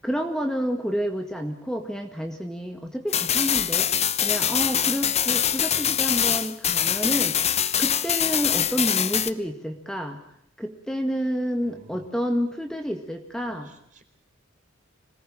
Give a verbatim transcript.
그런 거는 고려해 보지 않고 그냥 단순히 '어차피 가 봤는데 그냥 어 그렇게 불가피하게 한번 가면은 그때는 어떤 동물들이 있을까? 그때는 어떤 풀들이 있을까?'